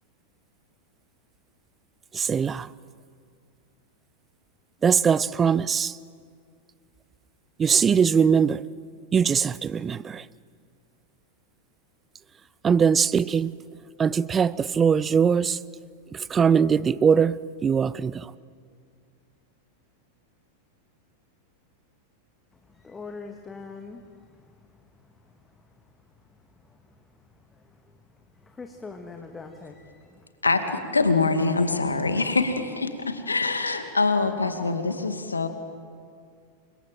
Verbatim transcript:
Selah. That's God's promise. Your seed is remembered. You just have to remember it. I'm done speaking. Auntie Pat, the floor is yours. If Carmen did the order, you all can go. The order is done. Crystal and then Adante. I, good morning, I'm sorry. Oh, Pastor, this is so